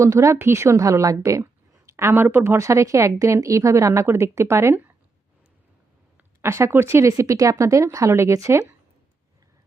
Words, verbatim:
বন্ধুরা ভীষণ ভালো লাগবে। আমার উপর ভরসা রেখে একদিন এইভাবে রান্না করে দেখতে পারেন। আশা করছি রেসিপিটি আপনাদের ভালো লেগেছে।